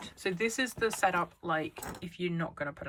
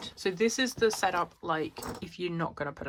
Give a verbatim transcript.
So this is the setup, like if you're not going to put